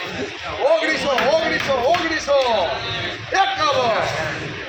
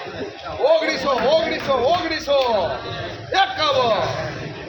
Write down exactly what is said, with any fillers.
ઓગણીસો ઓગણીસો ઓગણીસો એકાવન